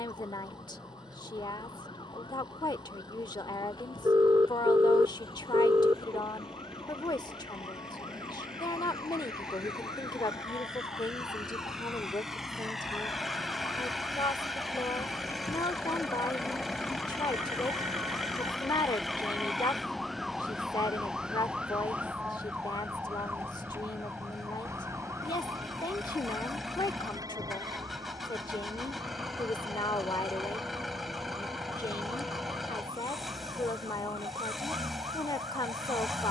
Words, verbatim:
of the night? She asked, without quite her usual arrogance, for although she tried to put it on, her voice trembled. There are not many people who can think about beautiful things and do common work at the same time. I crossed the floor, knelt down by him, and tried to wake him. What's the matter, Jamie Duff? She said in a gruff voice as she advanced along the stream of moonlight. Yes, thank you, ma'am. Quite comfortable, said Jamie, who was now wide awake. Jamie, I said, full of my own importance, when I've come so far.